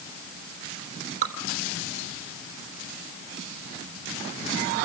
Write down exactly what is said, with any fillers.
(no speech)